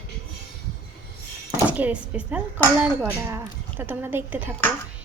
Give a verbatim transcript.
আজকের স্পেশাল কলার বড়া। তো তোমরা দেখতে থাকো।